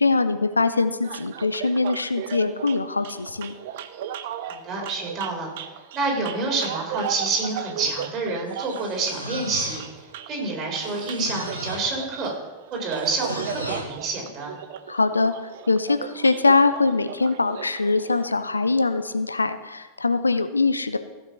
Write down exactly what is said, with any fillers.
这样你会发现自己对身边的世界更有好奇心。好的，学到了。那有没有什么好奇心很强的人做过的小练习，对你来说印象比较深刻，或者效果特别明显的？好的，有些科学家会每天保持像小孩一样的心态，他们会有意识的